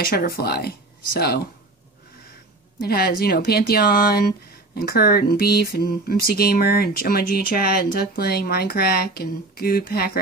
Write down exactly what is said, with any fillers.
Shutterfly. So it has, you know, Pantheon and Kurt and Beef and M C Gamer and M I G Chat and Tuck Playing, Minecraft and Good Pack